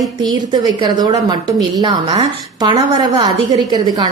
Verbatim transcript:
தீர்த்து வைக்கிறதோட மட்டும் இல்லாம பணவரவு அதிகரிக்கிறதுக்கான